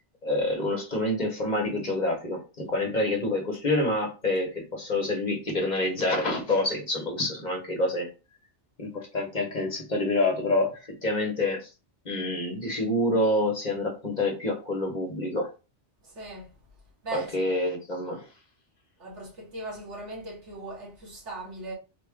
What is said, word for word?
eh, uno strumento informatico geografico, nel quale in pratica tu puoi costruire mappe che possono servirti per analizzare cose, insomma queste sono anche cose importanti anche nel settore privato, però effettivamente mh, di sicuro si andrà a puntare più a quello pubblico, Sì, beh, sì, perché insomma... la prospettiva sicuramente è più, è più stabile.